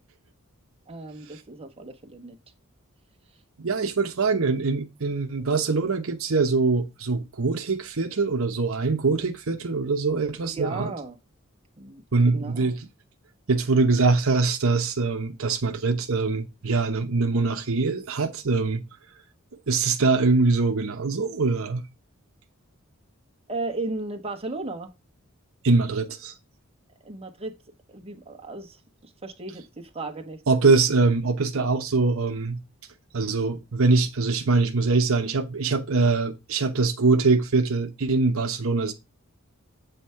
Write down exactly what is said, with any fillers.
Ähm, das ist auf alle Fälle nett. Ja, ich wollte fragen, in, in, in Barcelona gibt es ja so, so Gotikviertel oder so ein Gotikviertel oder so etwas in der Art. Ja, Und genau. wie, jetzt, wo du gesagt hast, dass, ähm, dass Madrid ähm, ja eine, eine Monarchie hat, ähm, ist es da irgendwie so genauso oder Äh, in Barcelona, in Madrid? in Madrid, wie, also, das verstehe ich jetzt die Frage nicht. Ob es, ähm, ob es da auch so, ähm, also wenn ich, also ich meine, ich muss ehrlich sagen, ich habe, ich habe, äh, ich habe das Gotikviertel in Barcelona